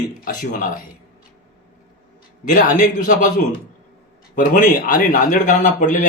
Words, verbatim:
अशी होणार आहे. गेल्या अनेक दिवसापासून परभणी आणि नांदेडकरांना पडलेल्या